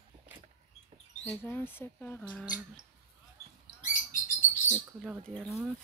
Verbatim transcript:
هذا انسيبارابل الكولور ديالهم